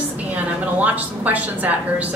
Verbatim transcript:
and I'm going to launch some questions at her. So